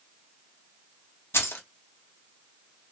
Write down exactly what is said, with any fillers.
(no speech)